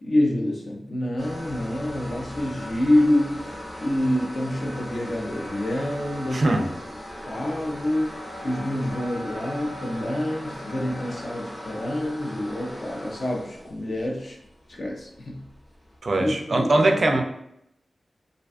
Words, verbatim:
E aí, Júlio? Não, não, laço giro, estamos sempre a viajar de avião, de carro, os meus vão lá também, se estiverem cansados paramos, e opa, já sabes, mulheres, esquece. Pois, onde, onde é que é?